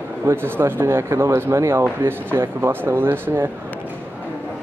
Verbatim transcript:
Budete snažiť o nejaké nové zmeny alebo priniesiete nejaké vlastné uznesenie?